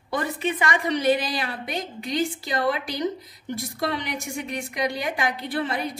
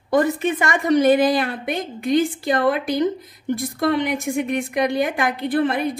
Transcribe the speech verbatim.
और इसके साथ हम ले रहे हैं यहाँ पे ग्रीस किया हुआ टिन, जिसको हमने अच्छे से ग्रीस कर लिया है ताकि जो हमारी